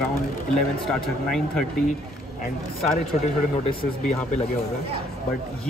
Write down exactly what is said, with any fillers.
Around eleven starts at nine thirty and सारे छोटे छोटे नोटिस भी यहाँ पे लगे हुए हैं. बट